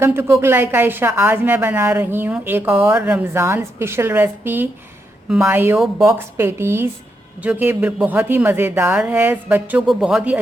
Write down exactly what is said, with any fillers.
Welcome to cook like Ayesha. आज मैं बना रही हूँ एक और रमज़ान स्पेशल रेसिपी, मायो बॉक्स पेटीज़, जो कि बहुत ही मज़ेदार है। बच्चों को बहुत ही